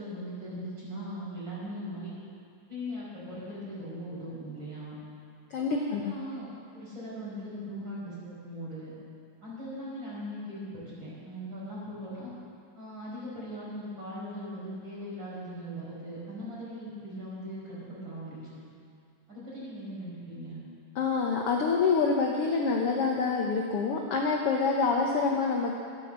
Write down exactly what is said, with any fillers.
உங்ககிட்ட இருந்துச்சுன்னா, அவங்க எல்லாருமே இந்த மாரி பின்னி அட்ட பொறிக்கிறதுக்கு இது ரொம்ப உதவும் இல்லையா? கண்டிப்பாங்க. ஆனா, ஒரு சிலர் வந்து இந்த டூ நாட் டிஸ்டர்ப் மோடு அந்த இதெல்லாமே நானுமே கேள்விப்பட்டுருக்கேன். அந்த மாதிரிலாம் போட்டோம்னா, அ அதிகப்படியான அந்த கால்கள் வந்து தேவையில்லாத எதுவுமே வர்றது, அந்த மாதிரி இப்படிலாம் வந்து கட்டுப்படுத்தலாம் அப்படின்னு சொல்றாங்க. அத பத்தி நீங்க என்ன நினைக்கிறீங்க? ஆ அதுவுமே ஒரு வகையில நல்லதா தான் இருக்கும். ஆனா, இப்ப ஏதாவது அவசரமா நம்ம